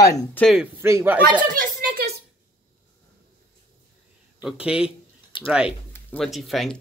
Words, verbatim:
One, two, three, what is it? Chocolate Snickers! Okay, right, what do you think?